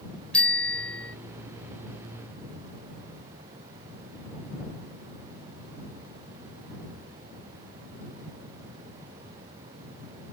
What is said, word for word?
(no speech)